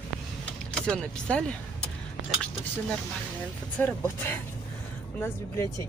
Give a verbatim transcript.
Все написали, так что все нормально. эн пэ цэ работает у нас в библиотеке.